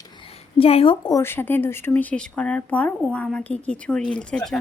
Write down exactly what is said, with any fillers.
যাই হোক, ওর সাথে দুষ্টুমি শেষ করার পর ও আমাকে কিছু রিলসের জন্য